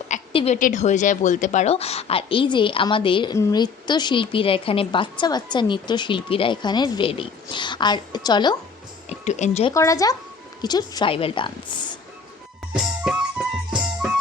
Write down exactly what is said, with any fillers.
Activated হয়ে যায় বলতে পারো। আর এই যে আমাদের নৃত্যশিল্পীরা এখানে বাচ্চা বাচ্চা নৃত্যশিল্পীরা এখানে রেডি। আর চলো একটু এনজয় করা যাক কিছু ট্রাইবাল ডান্স।